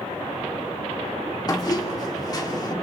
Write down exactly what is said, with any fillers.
(no speech)